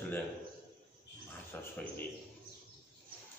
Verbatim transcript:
ছিলেন ভাষা সৈনিক।